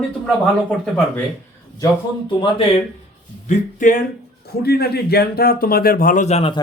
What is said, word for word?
তোমরা ভালো করতে পারবে যখন তোমাদের বৃত্তের খুঁটিনাটি জ্ঞানটা তোমাদের ভালো জানা থাকবে।